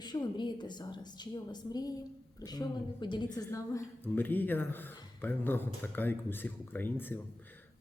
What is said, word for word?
Що ви мрієте зараз? Чи є у вас мрії? Про що вони? Поділіться з нами. Мрія, певно, така, як у всіх українців.